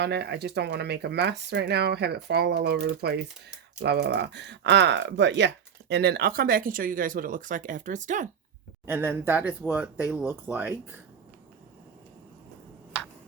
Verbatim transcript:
on it. I just don't want to make a mess right now, have it fall all over the place, blah, blah, blah. Uh, but yeah, and then I'll come back and show you guys what it looks like after it's done. And then that is what they look like.